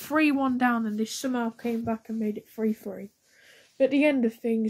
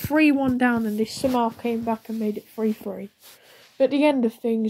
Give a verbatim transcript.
three one down, and this somehow came back and made it three three. At the end of things,